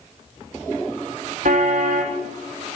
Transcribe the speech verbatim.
(no speech)